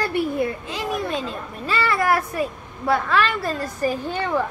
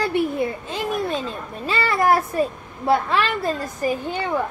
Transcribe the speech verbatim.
I'll be here any minute, but now I gotta sit, but I'm gonna sit here with